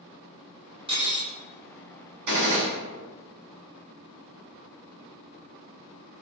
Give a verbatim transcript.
(no speech)